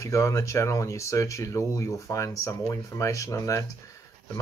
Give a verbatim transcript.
If you go on the channel and you search Ulul, you'll find some more information on that.